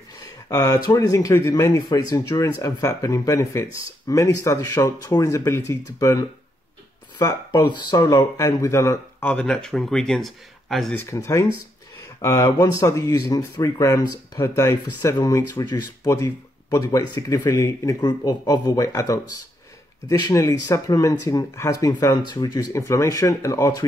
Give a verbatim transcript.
Uh, taurine is included mainly for its endurance and fat burning benefits. Many studies show taurine's ability to burn fat both solo and with other natural ingredients as this contains. Uh, one study using three grams per day for seven weeks reduced body, body weight significantly in a group of overweight adults. Additionally, supplementing has been found to reduce inflammation and artery